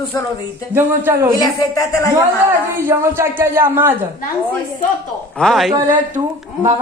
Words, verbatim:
Tú se lo diste. Yo no te lo dije. Y le aceptaste la yo llamada. Yo le di, yo no saqué llamada. Nancy Soto. Ay. Soto eres tú. Mm.